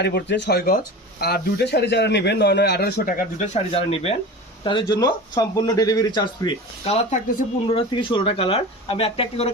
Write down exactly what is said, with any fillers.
শাড়ি পড়ছে ছয় গজ। আর দুটো শাড়ি যারা নেবেন নয় নয় আঠারোশো টাকার দুটো শাড়ি যারা নেবেন তাদের জন্য সম্পূর্ণ ডেলিভারি চার্জ ফ্রি। কালার থাকতেছে পনেরোটা থেকে ষোলোটা কালার। আমি একটা একটা করে